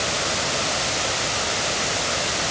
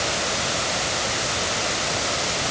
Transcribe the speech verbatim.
(no speech)